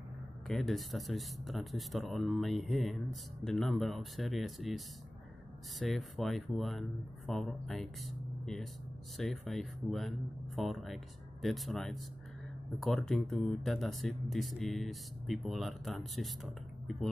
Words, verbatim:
Okay, this transistor on my hands, the number of series is C five one four X. Yes, C five one four X. That's right. According to datasheet, this is bipolar transistor. Bipolar